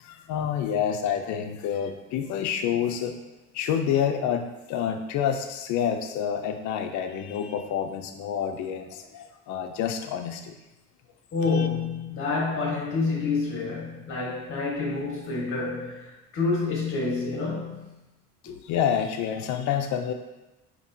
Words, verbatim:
Uh, yes, I think uh, people shows show their uh, uh, trust slaves uh, at night. I mean, no performance, no audience, uh, just honesty. Yeah, actually, and sometimes conver-